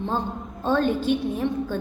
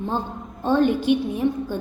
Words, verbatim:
मग अलिखित नियम